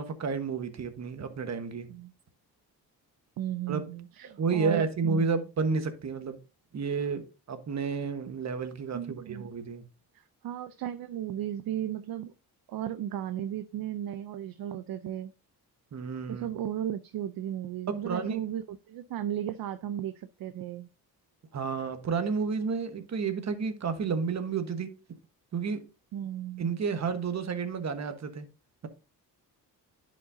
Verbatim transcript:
Of a kind movie थी अपनी अपने टाइम की। हम्म हम्म, मतलब हम्म। वही है, और ऐसी मूवीज अब बन नहीं सकती मतलब। ये अपने लेवल की काफी बढ़िया हम्म, मूवी थी। हाँ उस टाइम में मूवीज भी मतलब और गाने भी इतने नए ओरिजिनल होते थे। तो सब हम्म। ओवरऑल अच्छी होती थी मूवीज, अब मतलब ऐसी पुरानी, मूवीज होती थी जो फैमिली के साथ हम देख सकते थे। हाँ पुरानी मूवीज में एक तो ये भी था कि काफी लंबी लंबी होती थी, क्योंकि हम्म। इनके हर दो दो सेकंड में गाने आते थे।